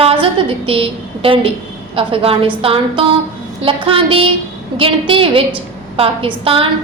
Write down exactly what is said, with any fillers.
ਇਜਾਜ਼ਤ ਦਿੱਤੀ ਡੰਡੀ। ਅਫਗਾਨਿਸਤਾਨ ਤੋਂ ਲੱਖਾਂ ਦੀ ਗਿਣਤੀ ਵਿੱਚ ਪਾਕਿਸਤਾਨ